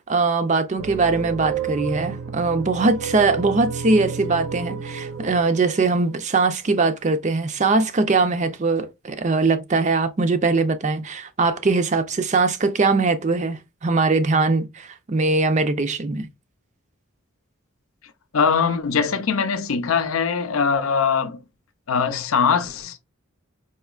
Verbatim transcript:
अ, बातों के बारे में बात करी है। अ, बहुत सा बहुत सी ऐसी बातें हैं। अ, जैसे हम सांस की बात करते हैं, सांस का क्या महत्व अ, लगता है? आप मुझे पहले बताएं, आपके हिसाब से सांस का क्या महत्व है हमारे ध्यान में या मेडिटेशन में? अम, जैसा कि मैंने सीखा है, अ, अ, सांस